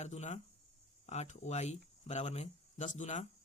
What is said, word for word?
चार दूना आठ वाई बराबर में दस दूना